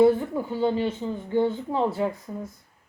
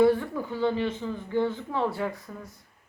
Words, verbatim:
Gözlük mü kullanıyorsunuz? Gözlük mü alacaksınız?